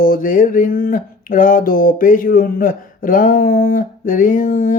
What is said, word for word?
Zerin, Rado, Peshurun, Ra, Zerin.